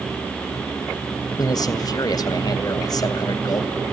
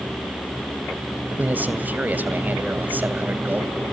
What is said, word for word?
Queen is seemed furious when I handed her only seven hundred gold.